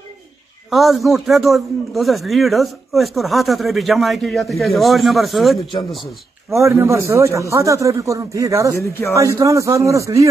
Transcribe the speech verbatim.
आज ब्रो त्रे दो लीड कोर हथ हथ रपी जमा वार्ड मेंबर सत वार्ड मेंबर सत हथ हथ रपी कोर फी घर ट्रांसफार्मर लीड